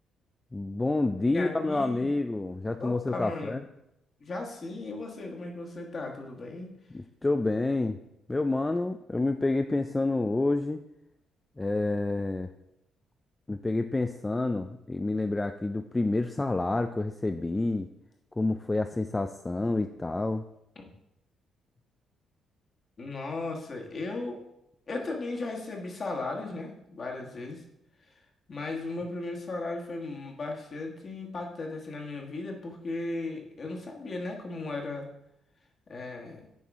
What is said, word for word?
Bom E dia, meu aí, amigo. Já tomou seu opa, café? mano, já sim, e você, como é que você tá? Tudo bem? Estou bem. Meu mano, eu me peguei pensando hoje, é, me peguei pensando e me lembrar aqui do primeiro salário que eu recebi, como foi a sensação e tal. Nossa, eu, eu também já recebi salários, né? Várias vezes, mas o meu primeiro salário foi bastante impactante assim na minha vida, porque eu não sabia, né, como era.